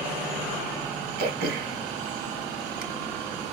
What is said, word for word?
(no speech)